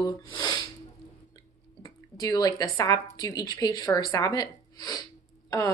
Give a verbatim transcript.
do like the Sab, do each page for a Sabbath. Um,